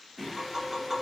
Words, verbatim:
(no speech)